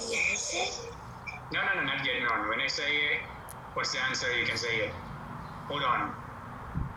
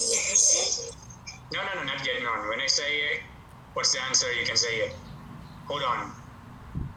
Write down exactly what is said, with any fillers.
Yes it? No, no, no, not getting on. When I say it, what's the answer, you can say it. Hold on.